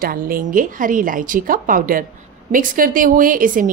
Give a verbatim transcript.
डाल लेंगे हरी इलायची का पाउडर। मिक्स करते हुए इसे